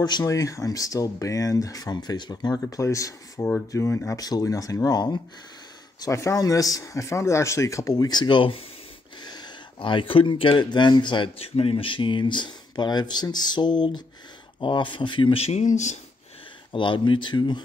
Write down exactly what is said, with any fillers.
Fortunately, I'm still banned from Facebook Marketplace for doing absolutely nothing wrong. So I found this. I found it actually a couple weeks ago. I couldn't get it then because I had too many machines, but I've since sold off a few machines, allowed me to